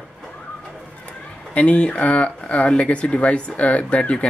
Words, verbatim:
any uh, uh, legacy device uh, that you can